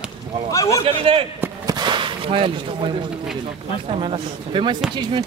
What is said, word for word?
Vai, Aline! Vai, Aline. Hai să mai lasă. Pe mai sunt cinci minute.